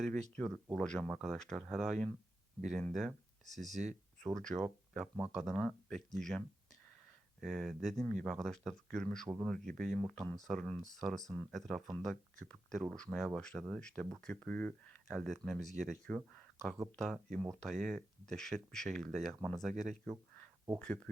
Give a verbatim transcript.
bekliyor olacağım arkadaşlar. Her ayın birinde sizi soru cevap yapmak adına bekleyeceğim. Ee, dediğim gibi arkadaşlar, görmüş olduğunuz gibi yumurtanın sarının sarısının etrafında köpükler oluşmaya başladı. İşte bu köpüğü elde etmemiz gerekiyor. Kalkıp da yumurtayı dehşet bir şekilde yakmanıza gerek yok. O köpüğü